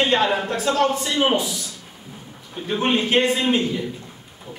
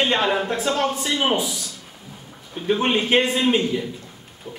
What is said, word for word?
اللي علامتك سبعة وتسعين ونص، بدي اقول لي كيز المية.